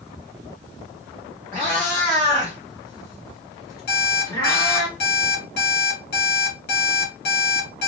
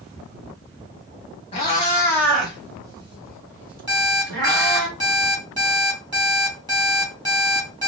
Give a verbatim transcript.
(no speech)